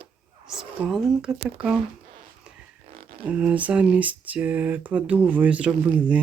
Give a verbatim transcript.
спаленка така. Замість кладової зробили